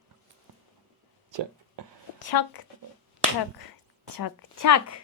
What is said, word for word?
Çak. Çak. Çak. Çak. Çak.